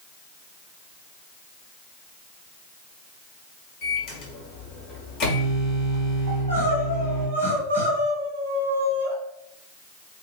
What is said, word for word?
(no speech)